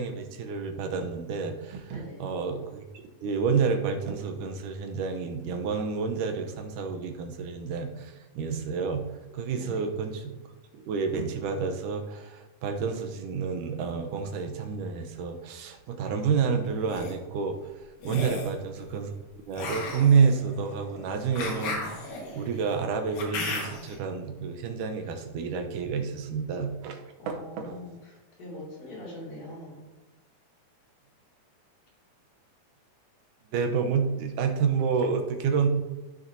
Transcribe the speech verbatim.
배치를 받았는데 네. 어, 원자력 발전소 건설 현장인 영광 원자력 삼, 사 호기 건설 현장이었어요. 거기서 건축부에 배치받아서 발전소 짓는 어, 공사에 참여해서 뭐 다른 분야는 별로 안 했고 원자력 발전소 건설 분야를 국내에서도 하고 나중에는 우리가 아랍에미리트 수출한 그 현장에 가서도 일할 기회가 있었습니다. 어, 되게 멋진 일 하셨네요. 네, 뭐, 뭐 하여튼 뭐 결혼